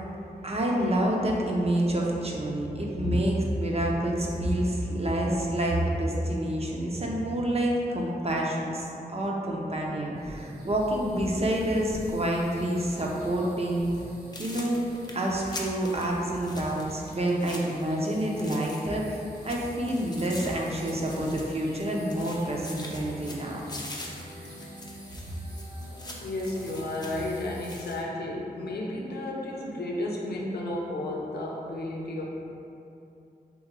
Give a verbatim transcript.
I love that image of journey. It makes miracles feels less like destinations and more like compassions or companion, walking beside us quietly, supporting, you know, us through ups and downs. When I imagine it like that, I feel less anxious about the future and more present in the now. Yes, you are right, and exactly. Maybe that is greatest miracle of all, the ability of